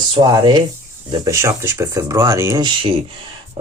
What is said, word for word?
soare de pe șaptesprezece februarie și